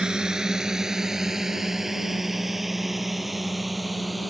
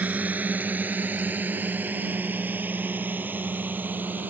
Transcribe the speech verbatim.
(no speech)